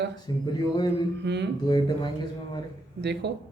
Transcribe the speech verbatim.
Simple ही होगा ये भी। दो आइटम आएंगे इसमें हमारे। देखो